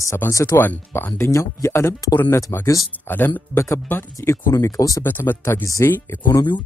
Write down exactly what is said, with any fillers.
ሐሳብ አንስተዋል በአንደኛው የዓለም ጦርነት ማግስት ዓለም በከባድ የኢኮኖሚ ቀውስ በተመታ ጊዜ ኢኮኖሚው